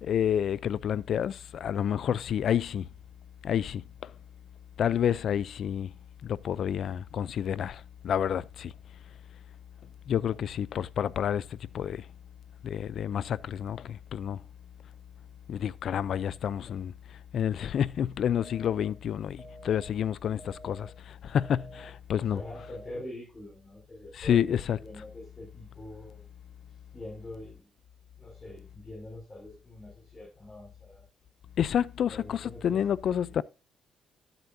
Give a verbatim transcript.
eh, que lo planteas, a lo mejor sí, ahí sí, ahí sí. Tal vez ahí sí lo podría considerar, la verdad, sí. Yo creo que sí, pues para parar este tipo de, de, de masacres, ¿no? Que pues no, yo digo, caramba, ya estamos en, en, el, en pleno siglo veintiuno y todavía seguimos con estas cosas. Pues no. Sí, exacto. Este tipo viendo, no sé, viéndonos tal vez como una sociedad tan avanzada. Exacto, o sea, cosas, teniendo cosas tan